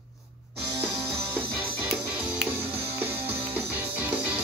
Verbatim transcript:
(no speech)